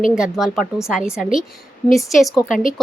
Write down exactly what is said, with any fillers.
గద్వాల్ పట్టు శారీస్ అండి, మిస్ చేసుకోకండి.